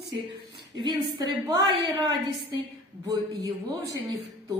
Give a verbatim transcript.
Він стрибає радісний, бо його вже ніхто